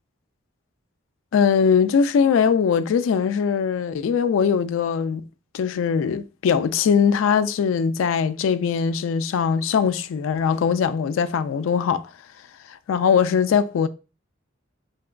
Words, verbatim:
嗯，就是因为我之前是因为我有一个就是表亲，他是在这边是上上学，然后跟我讲过在法国多好，然后我是在国。